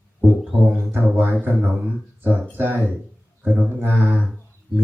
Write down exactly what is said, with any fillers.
บุกธงถวายขนมสอดไส้ขนมงา